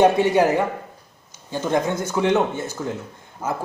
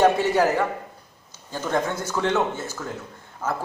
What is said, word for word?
आपके लिए क्या रहेगा, या तो रेफरेंस इसको ले लो या इसको ले लो। आपको